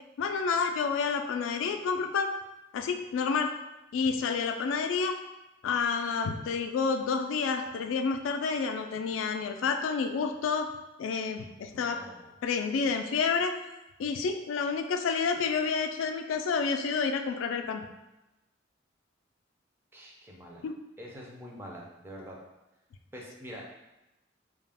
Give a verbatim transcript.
bueno, nada, yo voy a la panadería y compro pan, así, normal. Y salí a la panadería, a, te digo, dos días, tres días más tarde, ya no tenía ni olfato, ni gusto, eh, estaba prendida en fiebre. Y sí, la única salida que yo había hecho de mi casa había sido ir a comprar el pan. Qué mala. Esa es muy mala, de verdad. Pues mira,